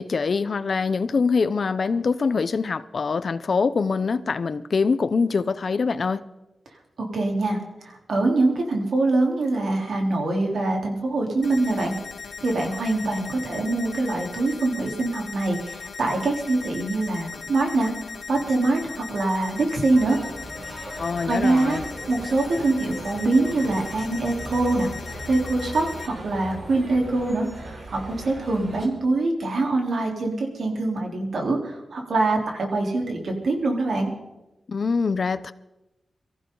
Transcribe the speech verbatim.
Chị, hoặc là những thương hiệu mà bán túi phân hủy sinh học ở thành phố của mình á, tại mình kiếm cũng chưa có thấy đó bạn ơi. Ok nha. Ở những cái thành phố lớn như là Hà Nội và thành phố Hồ Chí Minh nè bạn, thì bạn hoàn toàn có thể mua cái loại túi phân hủy sinh học này tại các siêu thị như là Coopmart nè, Lotte Mart hoặc là Bixi nữa. Ờ, nhớ Ngoài ra á, rồi. một số cái thương hiệu phổ biến như là An Eco nè, EcoShop hoặc là Green Eco nữa, họ cũng sẽ thường bán túi cả online trên các trang thương mại điện tử hoặc là tại quầy siêu thị trực tiếp luôn đó bạn. Ừm, ra